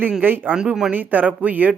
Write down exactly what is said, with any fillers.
இலிங்கை அன்புமணி தரப்பு ஏற்று